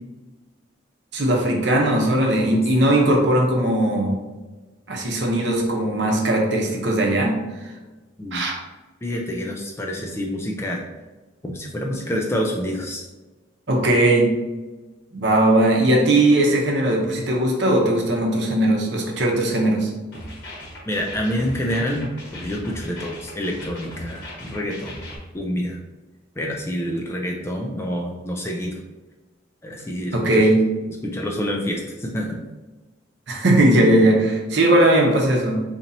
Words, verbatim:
sudafricanos, órale, y, y no incorporan como así sonidos como más característicos de allá. Mm, Fíjate que nos parece así música, como si fuera música de Estados Unidos. Ok, va, va, va. ¿Y a ti ese género de por sí te gusta o te gustan otros géneros, o escuchar otros géneros? Mira, a mí en general, pues yo escucho de todos, electrónica, reggaetón, cumbia, pero así el reggaetón no, no seguido, así Ok, escuchar, escucharlo solo en fiestas. ya, ya, ya. Sí, igual a mí me pasa eso.